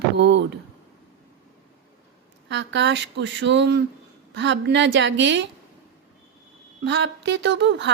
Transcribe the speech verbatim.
ভোর। আকাশ কুসুম, ভাবনা জাগে, ভাবতে তবু